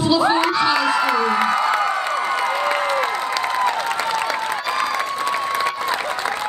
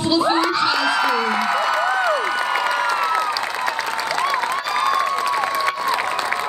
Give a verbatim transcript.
Lafourche High School.